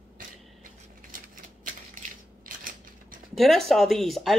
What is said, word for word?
Then I saw these. I